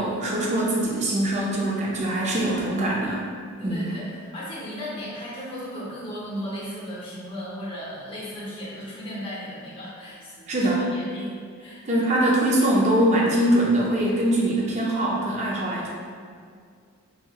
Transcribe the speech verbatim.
说出了自己的心声，就是感觉还是有同感的。嗯。对对对，而且你一旦点开之后，就会有更多更多类似的评论或者类似的帖子出现在你的那个是的。页里。就是它的推送都蛮精准的，会根据你的偏好跟爱好来